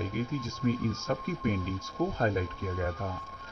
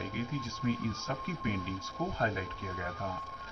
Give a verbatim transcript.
गई थी, जिसमें इन सब की पेंटिंग्स को हाईलाइट किया गया था।